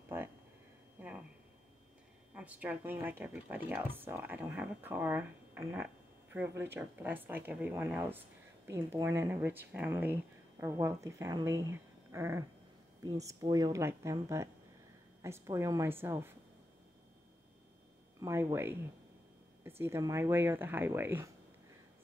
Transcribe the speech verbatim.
but, you know, I'm struggling like everybody else. So I don't have a car. I'm not privileged or blessed like everyone else, being born in a rich family or wealthy family, or being spoiled like them, but I spoil myself my way. It's either my way or the highway.